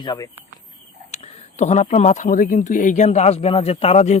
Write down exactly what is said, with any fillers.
যাবে, তখন আপনার মাথার মধ্যে কিন্তু এই জ্ঞানটা আসবে না যে তারা যে